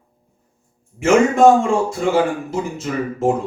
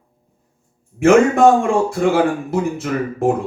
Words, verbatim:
멸망으로 들어가는 문인 줄 모르고